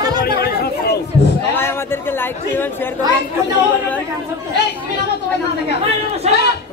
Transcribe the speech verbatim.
সবাই আমাদেরকে লাইক করবেন, শেয়ার করবেন।